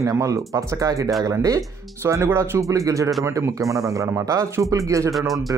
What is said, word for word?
నెమళ్ళు, పచ్చకాకి డేగలండి. సో అన్నీ కూడా చూపులకు గెలిచేటటువంటి ముఖ్యమైన రంగులు అనమాట. చూపులకు గెలిచేటటువంటి